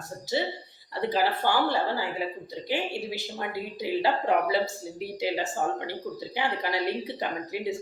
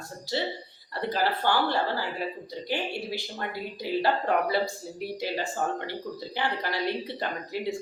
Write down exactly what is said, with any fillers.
Concept. அதுக்கான ஃபார்முலாவை நான் இதில் கொடுத்துருக்கேன். இது விஷயமா டீட்டெயில்டாக ப்ராப்ளம்ஸ் டீட்டெயிலாக சால்வ் பண்ணி கொடுத்துருக்கேன். அதுக்கான லிங்க் கமெண்ட்லேயும் டிஸ்கிரிப்ஷன்